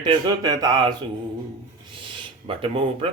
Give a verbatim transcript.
सुततासु भटमो